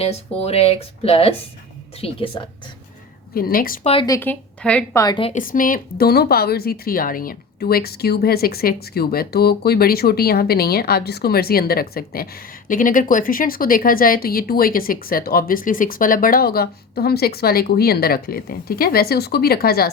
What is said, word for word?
Four x plus three के साथ। फिर नेक्स्ट पार्ट देखें, थर्ड पार्ट है, इसमें दोनों पावर्स ही थ्री आ रही हैं। टू एक्स क्यूब है, सिक्स एक्स क्यूब है, तो कोई बड़ी छोटी यहाँ पे नहीं है, आप जिसको मर्जी अंदर रख सकते हैं। लेकिन अगर कोएफिशिएंट्स को देखा जाए तो ये टू आई के सिक्स है, तो ऑब्वियसली सिक्स वाला बड़ा होगा, तो हम सिक्स वाले को ही अंदर रख लेते हैं। ठीक है, वैसे उसको भी रखा जा